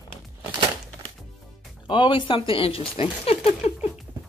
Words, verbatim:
Always something interesting.